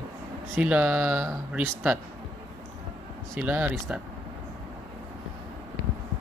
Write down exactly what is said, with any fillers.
sila restart sila restart